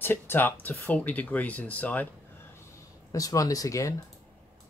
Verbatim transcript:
tipped up to forty degrees inside. Let's run this again.